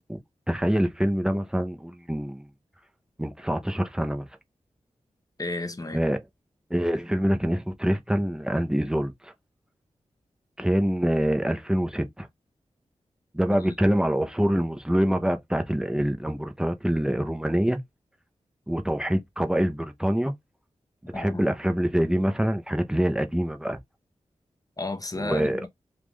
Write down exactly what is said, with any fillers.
تخيل الفيلم ده مثلا نقول من من تسعتاشر سنة مثلا. إيه اسمه ايه؟ آه، آه، الفيلم ده كان اسمه تريستان اند ايزولد. كان آه، ألفين وستة. ده بقى بيتكلم على العصور المظلمة بقى بتاعت ال- الامبراطوريات الرومانية وتوحيد قبائل بريطانيا. بتحب اه الافلام اللي زي دي مثلا، الحاجات اللي هي القديمة بقى؟ اه بس ده و